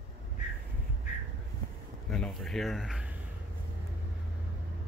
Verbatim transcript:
Then over here,